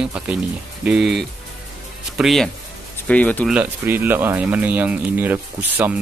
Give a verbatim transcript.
pakai ni. Dia spray kan. Spray batu lap, spray lap ah, yang mana yang ini dah kusam